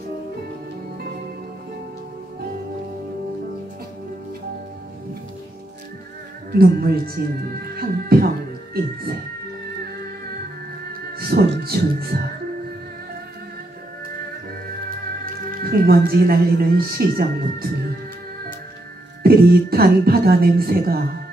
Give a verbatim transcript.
눈물 진 한평 인생 손춘서. 흙먼지 날리는 시장 모퉁이, 비릿한 바다 냄새가